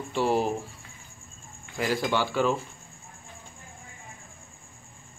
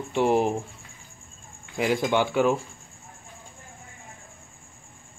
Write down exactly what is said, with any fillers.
तो मेरे से बात करो।